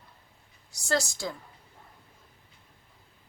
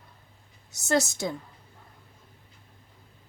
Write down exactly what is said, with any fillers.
system.